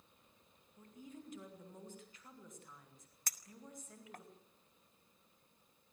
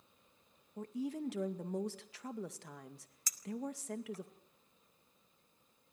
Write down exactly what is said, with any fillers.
For even during the most troublous times, there were centers of